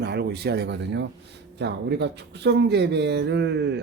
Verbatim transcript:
알고 있어야 되거든요. 자, 우리가 축성재배를